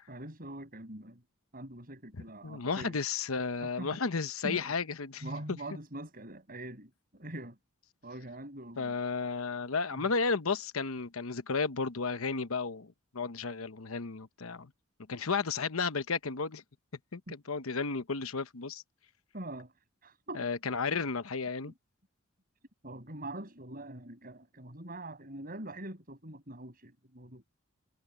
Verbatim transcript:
معلش هو كان عنده مشاكل كده عاطفية. محدث آه، محدث اي حاجه في الدنيا. مع- مهندس ماسكة أيادي. أيوه. هو كان ف عنده. لا عامه يعني بص كان كان ذكريات برضو اغاني بقى ونقعد نشغل ونغني وبتاع. وكان في واحد صاحبنا هبل كده كان بيقعد كان بيقعد يغني كل شويه في البص. آه. آه، كان عاررنا الحقيقه يعني. هو كان معرفش والله يعني كان كان محطوط معايا عافية. أنا ده الوحيد اللي كنت المفروض ما أقنعهوش يعني بالموضوع.